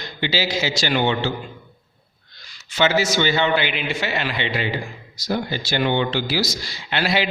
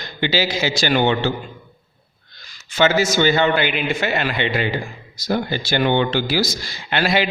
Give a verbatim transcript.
we take H N O two. For this we have to identify anhydride. So H N O two gives anhydride.